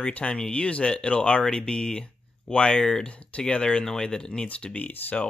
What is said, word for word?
every time you use it, it'll already be wired together in the way that it needs to be. So